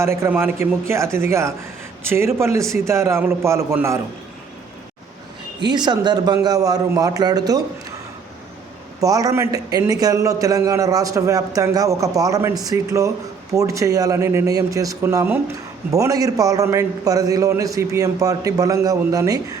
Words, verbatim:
కార్యక్రమానికి ముఖ్య అతిథిగా చేరుపల్లి సీతారాములు పాల్గొన్నారు. ఈ సందర్భంగా వారు మాట్లాడుతూ పార్లమెంట్ ఎన్నికల్లో తెలంగాణ రాష్ట్ర వ్యాప్తంగా ఒక పార్లమెంట్ సీట్లో పోటీ చేయాలని నిర్ణయం చేసుకున్నాము. భువనగిరి పార్లమెంట్ పరిధిలోని సిపిఎం పార్టీ బలంగా ఉందని